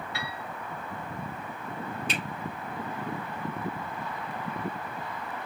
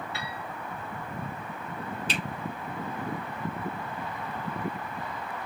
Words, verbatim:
(no speech)